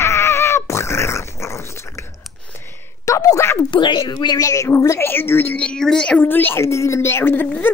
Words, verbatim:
Tô bugado.